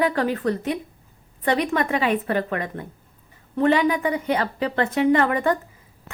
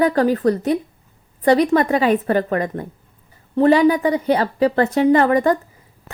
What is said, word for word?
कमी फुलतील, चवीत मात्र काहीच फरक पडत नाही. मुलांना तर हे आप्पे प्रचंड आवडतात.